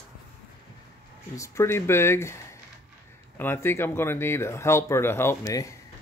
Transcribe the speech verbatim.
He's pretty big, and I think I'm going to need a helper to help me.